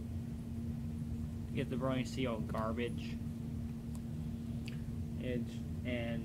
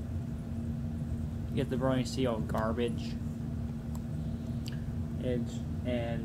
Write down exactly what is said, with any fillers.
Get the Brony Steel garbage. Edge and